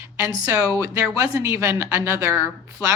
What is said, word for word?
And so there wasn't even another flower